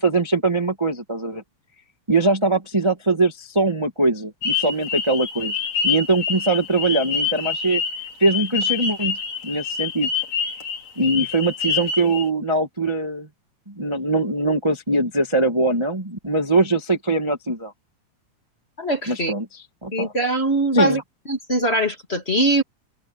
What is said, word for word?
fazemos sempre a mesma coisa, estás a ver? E eu já estava a precisar de fazer só uma coisa, e somente aquela coisa. E então começar a trabalhar no Intermarché fez-me crescer muito, nesse sentido. E foi uma decisão que eu, na altura, não, não, não conseguia dizer se era boa ou não, mas hoje eu sei que foi a melhor decisão. Olha que fixe. Então, basicamente, tens horários rotativos,